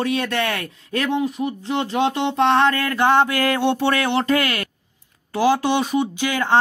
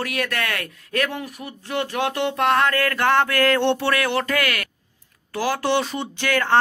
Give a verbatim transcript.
করিয়ে দেয় এবং সূর্য যত পাহাড়ের গা বেয়ে ওপরে ওঠে তত সূর্যের